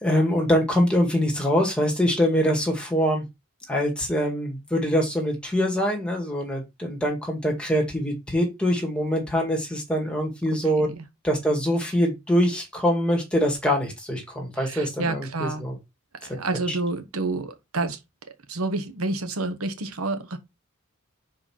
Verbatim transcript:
Ähm, und dann kommt irgendwie nichts raus, weißt du? Ich stelle mir das so vor, als, ähm, würde das so 'ne Tür sein, ne, so 'ne und dann kommt da Kreativität durch und momentan ist es dann irgendwie so, Okay. dass da so viel durchkommen möchte, dass gar nichts durchkommt. Weißt du, ist dann Ja, irgendwie klar. so Also, zerquetscht. du du das so wie ich wenn ich das so richtig rau ra